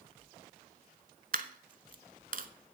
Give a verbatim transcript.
(no speech)